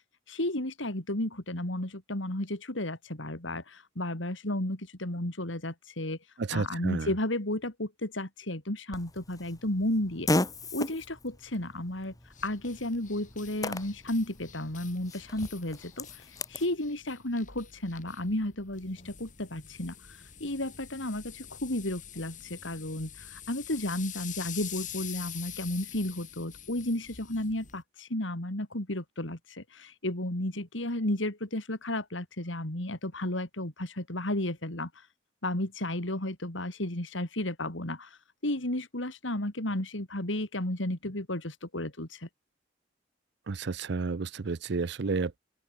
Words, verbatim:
সেই জিনিসটা একদমই ঘটে না। মনোযোগটা মনে হয় যে ছুটে যাচ্ছে বারবার। বারবার আসলে অন্য কিছুতে মন চলে যাচ্ছে। আ আচ্ছা, আচ্ছা। আমি যেভাবে বইটা পড়তে চাচ্ছি একদম শান্তভাবে, একদম মন দিয়ে, ওই জিনিসটা হচ্ছে না। আমার আগে যে আমি বই পড়ে আমি শান্তি পেতাম, আমার মনটা শান্ত হয়ে যেত, সেই জিনিসটা এখন আর ঘটছে না বা আমি হয়তোবা ওই জিনিসটা করতে পারছি না। এই ব্যাপারটা না আমার কাছে খুবই বিরক্তি লাগছে। কারণ আমি তো জানতাম যে আগে বই পড়লে আমার কেমন ফিল হতো। তো ওই জিনিসটা যখন আমি আর পাচ্ছি না, আমার না খুব বিরক্ত লাগছে। এবং নিজেকে আ নিজের প্রতি আসলে খারাপ লাগছে যে আমি এত ভালো একটা অভ্যাস হয়তোবা হারিয়ে ফেললাম। বা আমি চাইলেও হয়তোবা সেই জিনিসটা আর ফিরে পাবো না। তো এই জিনিসগুলো আসলে আমাকে মানসিকভাবেই কেমন জানি একটু বিপর্যস্ত করে তুলছে। আচ্ছা, আচ্ছা বুঝতে পেরেছি। আসলে